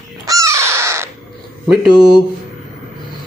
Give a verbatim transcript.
Mitu.